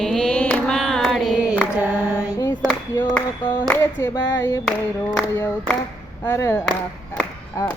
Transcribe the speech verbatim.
માળે જાય સખ્યો કહે છે બાએ ભૈરો અવતાર